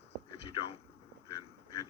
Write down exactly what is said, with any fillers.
If you don't, then, and